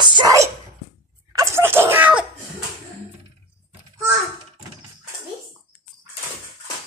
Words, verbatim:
Straight! I'm freaking out!